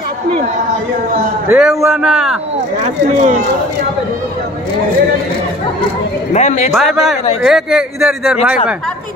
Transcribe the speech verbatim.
Ma'am bye bye, एक इधर इधर भाई भाई।